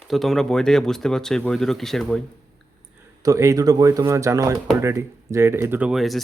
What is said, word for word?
তো তোমরা বই দেখে বুঝতে পারছো এই বই দুটো কিসের বই। তো এই দুটো বই তোমরা জানো অলরেডি যে এই দুটো বই এসএসসি